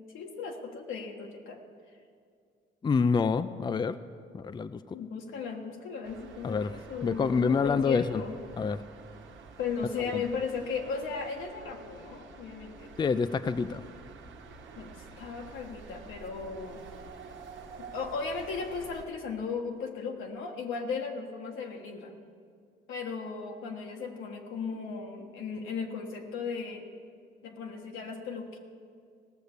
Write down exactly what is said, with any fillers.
Sí, viste las fotos de Doja Cat. Mm, No, a ver, a ver, las busco. Búscalas, búscalas. A ver, ve Su con- veme último hablando de eso. concierto. A ver, Pues no sé, a mí me cuéntame. parece que, o sea, ella se rapó, ¿no? Sí, Obviamente. ella está calvita. Estaba calvita, pero o- obviamente ella puede estar utilizando pues pelucas, ¿no? Igual de las dos formas se ve linda. Pero cuando ella se pone como en, en el concepto de, de ponerse ya las pelucas